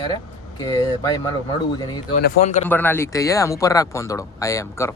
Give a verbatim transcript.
અરે કે ભાઈ મારો મળવું છે નહીં તો એને ફોન કર નંબર ના લીક થઈ જાય. આમ ઉપર રાખ ફોન થોડો. હા એમ કરો.